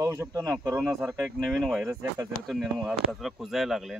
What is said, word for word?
पाहू शकतो ना, करोना सारखा एक नवीन व्हायरस या कचऱ्यातून निर्माण, कचरा कुजायला लागले.